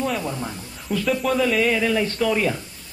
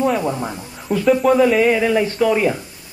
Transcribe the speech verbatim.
nuevo, hermano. Usted puede leer en la historia